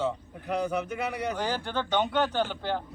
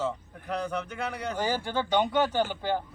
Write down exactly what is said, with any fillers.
ਸਬਜ਼ ਖਾਣ ਗਿਆ ਸੀ। ਜਦੋਂ ਡੌਂਗਾ ਚੱਲ ਪਿਆ